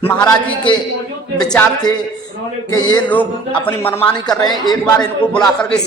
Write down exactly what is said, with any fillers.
महाराज जी के विचार थे कि ये लोग अपनी मनमानी कर रहे हैं, एक बार इनको बुला करके